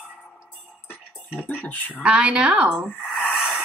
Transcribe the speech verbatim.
Look at the shot. I know.